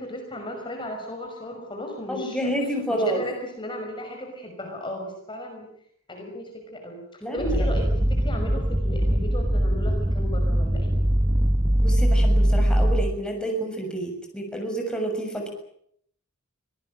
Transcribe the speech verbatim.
كنت لسه عمّالة أتفرّج على صور، صور وخلاص آه ومش بتجهّزي مش قادرة وخلاص. أركّز في إن أنا أعمل لها حاجة بتحبها آه، بس فعلًا عجبتني الفكرة أوي. لا، طَب أنتِ إيه رأيِك تفتكري أعمله في ال في البيت والّا نعمله لها في مكان برّه والّا إيه؟ بُصّي باحب بصراحة أول عيد ميلاد ده يكون في البيت، بيبقى له ذكرى لطيفة كده.